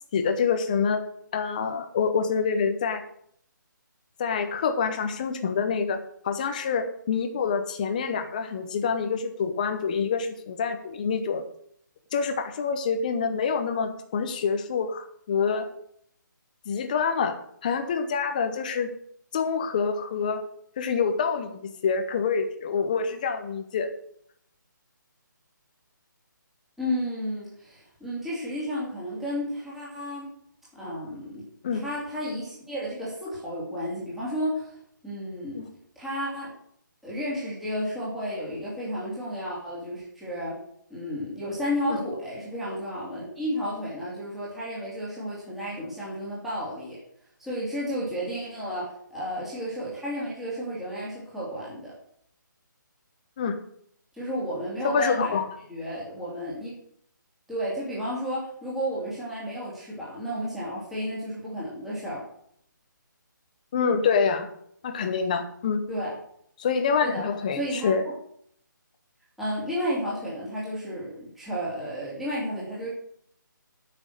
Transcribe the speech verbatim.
己的这个什么呃，我我说对对，在在客观上生成的那个，好像是弥补了前面两个很极端的，一个是主观主义，一个是存在主义那种，就是把社会学变得没有那么纯学术和极端了，好像更加的就是综合和就是有道理一些，可不可以？我我是这样理解的。嗯嗯，这实际上可能跟他，嗯，嗯他他一系列的这个思考有关系。比方说，嗯，嗯他认识这个社会有一个非常重要的，就是，嗯，有三条嗯腿是非常重要的。第一条腿呢，就是说他认为这个社会存在一种象征的暴力，所以这就决定了，呃，这个社，他认为这个社会仍然是客观的。嗯，就是我们没社会是有办法解客观的。决我们一，对，就比方说，如果我们生来没有翅膀，那我们想要飞，那就是不可能的事儿。嗯，对呀，那肯定的。嗯，对，所以另外两条是的，所腿以他是不，嗯，另外一条腿呢，它就是扯，呃另外一条腿它就是